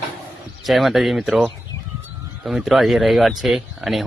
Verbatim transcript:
જય માતાજી મિત્રો. તો મિત્રો આજે રવિવાર છે અને